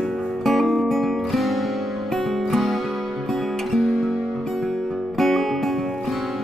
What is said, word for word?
(no speech)